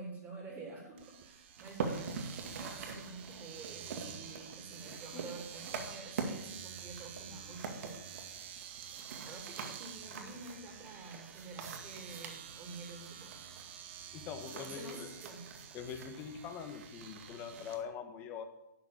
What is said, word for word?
não era real. Mas é, muito boa. E assim, a câmera não era certo porque até o final. Ela fica pequenininha, mas dá pra acelerar porque o medo é muito bom. Então, eu vejo, eu vejo muita gente falando que Sobrenatural é um amor e ó.